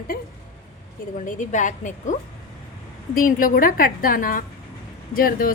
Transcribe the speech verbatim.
అంటే ఇదిగోండి ఇది బ్యాక్ నెక్, దీంట్లో కూడా కట్దానా జర్దో